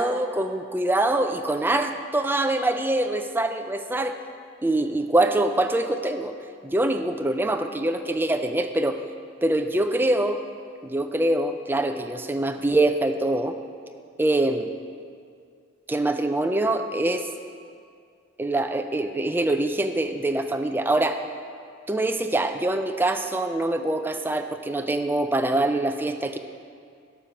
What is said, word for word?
con cuidado y con harto Ave María y rezar y rezar. Y, y cuatro, cuatro hijos tengo. Yo ningún problema porque yo los quería tener, pero, pero yo creo, yo creo, claro que yo soy más vieja y todo, eh, que el matrimonio es, la, es el origen de, de la familia. Ahora, tú me dices ya, yo en mi caso no me puedo casar porque no tengo para darle la fiesta aquí.